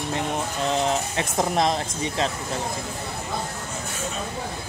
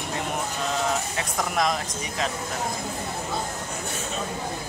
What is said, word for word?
uh, eksternal S D card kita lihat.